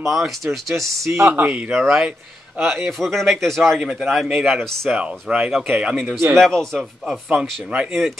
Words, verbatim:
monsters, just seaweed, all right? Uh, if we're going to make this argument that I'm made out of cells, right? Okay, I mean, there's yeah. levels of, of function, right? In it,